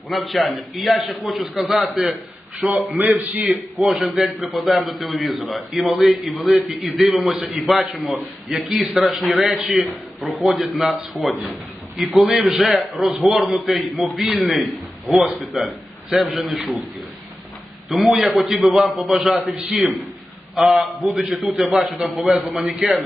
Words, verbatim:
в навчаннях. І я ще хочу сказати, що ми всі кожен день припадаємо до телевізора, і малий, і великий, і дивимося, і бачимо, які страшні речі проходять на Сході. І коли вже розгорнутий мобільний госпіталь, це вже не шутки. Тому я хотів би вам побажати всім, а будучи тут, я бачу, там повезли манекени,